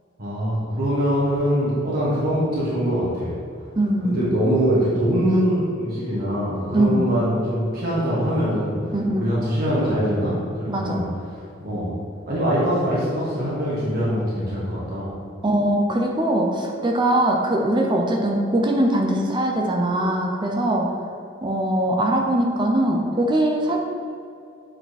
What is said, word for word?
아 그러면은 어 난 그런 것도 좋은 것 같아. 근데 음. 너무 이렇게 녹는 음식이나 뭐 그런 음. 것만 좀 피한다고 하면은 우리 음음. 한 두 시간을 가야 되나? 그러면 맞아. 어 아니면 아이버스 아이스박스를 한 명이 준비하는 것도 괜찮을 것 같다. 어 그리고 내가 그 우리가 어쨌든 고기는 반드시 사야 되잖아. 그래서 어 알아보니까는 고기 살